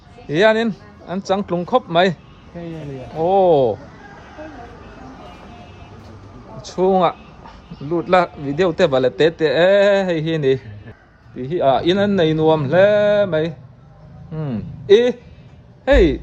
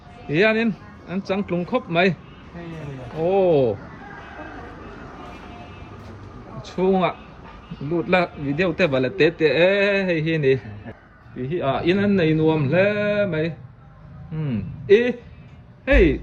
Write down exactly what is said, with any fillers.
hianin an changtlung khop mai ô chunga lut la video te bala te te e hei hi ni pi hi a in an nei nuam hle mai hm e hei